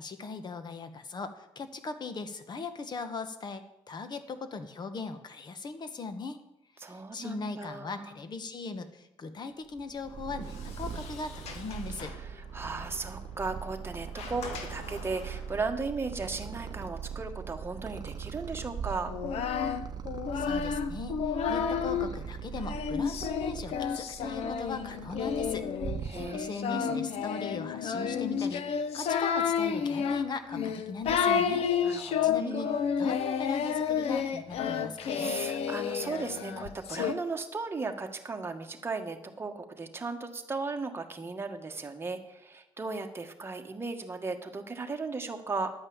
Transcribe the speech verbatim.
短い動画や画像、キャッチコピーで素早く情報を伝え、ターゲットごとに表現を変えやすいんですよね。そうなんだ。信頼感はテレビ シーエム、具体的な情報はネット広告が得意なんです。ああ、そっか。こういったネット広告だけでブランドイメージや信頼感を作ることは本当にできるんでしょうか？そうですね。ネット広告だけでもブランドイメージを築くということは可能なんです。エスエヌエス でストーリーを発信してみたり、価値観を伝えるキャンペーンが効果的なんですよね。ちなみに、どんなブランド作りが気になっていますか？あのそうですね。こういったブランドのストーリーや価値観が短いネット広告でちゃんと伝わるのか気になるんですよね。どうやって深いイメージまで届けられるんでしょうか？